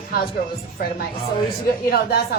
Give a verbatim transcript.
Cosgrove was a friend of mine, so oh, we yeah. used to go, you know, that's how